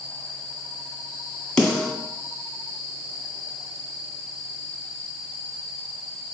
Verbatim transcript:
(no speech)